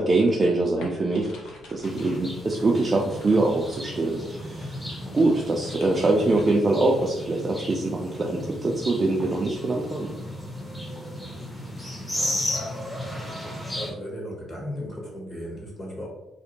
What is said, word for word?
Gamechanger sein für mich, dass ich eben es wirklich schaffe, früher aufzustehen. Gut, das äh, schreibe ich mir auf jeden Fall auf, was vielleicht abschließend noch einen kleinen Tipp dazu, den wir noch nicht genannt haben. Wenn dir noch Gedanken im Kopf rumgehen, ist manchmal